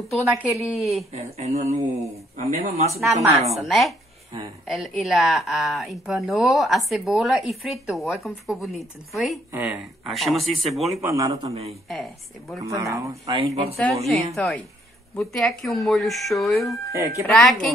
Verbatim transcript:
Botou naquele... É, é no, no, a mesma massa do camarão. Na massa, né? É. Ele a, a, empanou a cebola e fritou. Olha como ficou bonito, não foi? É, chama-se cebola empanada também. É, cebola camarão. Empanada. Aí a gente bota então, cebolinha. Gente, olha, botei aqui um molho shoyu. É, que é pra, pra quem